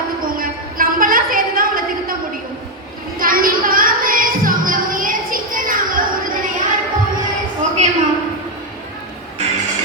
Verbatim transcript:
பார்த்துக்கோங்க. நம்மளாம் சேர்ந்து தான் உங்களை திருத்த முடியும். கண்டிப்பா மிஸ், உங்க முயற்சிக்கு நாங்க உறுதுணையா இருப்போம். ஓகேம்மா.